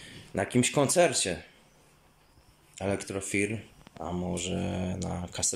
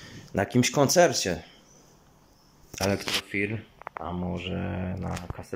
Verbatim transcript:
na jakimś koncercie Elektrofil, a może na kasecie.